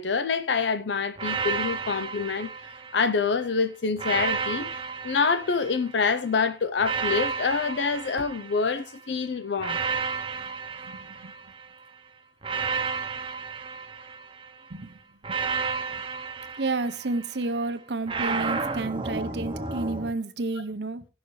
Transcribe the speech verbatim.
Like I admire people who compliment others with sincerity, not to impress but to uplift. Uh, there's a words feel warm. Yeah, sincere compliments can brighten anyone's day, you know.